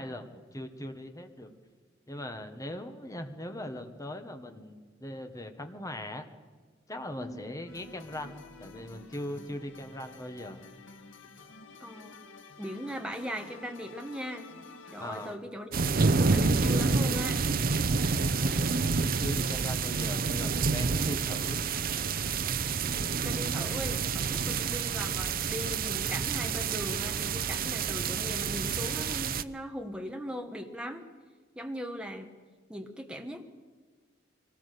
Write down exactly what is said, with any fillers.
hai lần chưa chưa đi hết được. Nhưng mà nếu nha, nếu mà lần tới mà mình đi về Khánh Hòa á, chắc là mình sẽ ghé Cam Ranh, tại vì mình chưa chưa đi Cam Ranh bao giờ. Ờ, biển bãi dài Cam Ranh đẹp lắm nha. Trời ơi, từ cái chỗ đi đẹp lắm luôn á. Chưa đi Cam Ranh bao giờ nên là mình đang đi thử. Mình đi thử đi, mình đi lần rồi, đi nhìn cảnh hai bên đường á, nhìn cái cảnh này từ chỗ nhà mình nhìn xuống nó nó hùng vĩ lắm luôn, đẹp lắm. Giống như là nhìn cái cảm giác